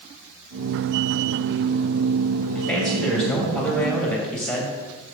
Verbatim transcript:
Fancy there is no other way out of it, he said.